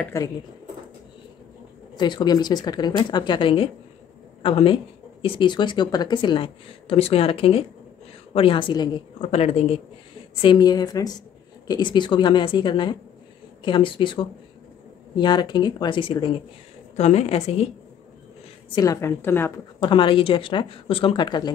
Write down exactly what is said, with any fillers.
Cut करेंगे। तो इसको भी हम बीच में से कट करेंगे फ्रेंड्स। अब क्या करेंगे, अब हमें इस पीस को इसके ऊपर रख के सिलना है। तो हम इसको यहाँ रखेंगे और यहाँ सिलेंगे और पलट देंगे। सेम ये है फ्रेंड्स कि इस पीस को भी हमें ऐसे ही करना है कि हम इस पीस को यहाँ रखेंगे और ऐसे ही सिल देंगे। तो हमें ऐसे ही सिलना फ्रेंड। तो मैं आप और हमारा ये जो एक्स्ट्रा है उसको हम कट कर लेंगे।